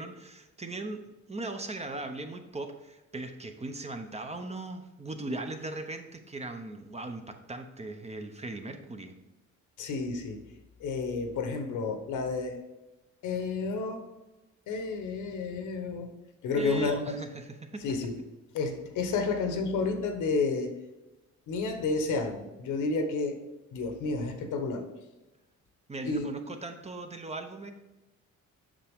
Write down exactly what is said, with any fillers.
tenían una voz agradable, muy pop, pero es que Queen se mandaba unos guturales de repente que eran, wow, impactantes, el Freddie Mercury. Sí, sí. Eh, por ejemplo, la de Eo, Eo. Yo creo que es una. Sí, sí. Es- esa es la canción favorita de mía de ese álbum. Yo diría que, Dios mío, es espectacular. Mira, yo no Y conozco tanto de los álbumes,